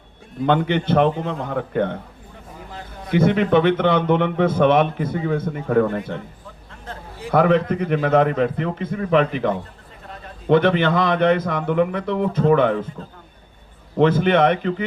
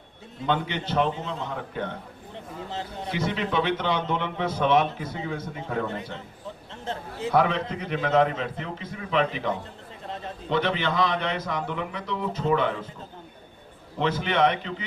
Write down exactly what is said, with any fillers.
मन के इच्छाओं को मैं वहां रख के आया। किसी भी पवित्र आंदोलन पे सवाल किसी की वजह से नहीं खड़े होने चाहिए। हर व्यक्ति की जिम्मेदारी बैठती है, वो किसी भी पार्टी का हो। वो जब यहाँ आ जाए इस आंदोलन में तो वो छोड़ आए उसको, वो इसलिए आए क्योंकि